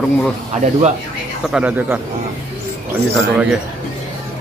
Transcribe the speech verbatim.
Burung mulut. Ada dua. Stok ada juga. Lagi satu lagi.